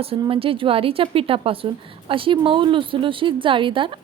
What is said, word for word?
म्हणजे ज्वारीच्या पिठापासून अशी मऊ लुसलुशीत जाळीदार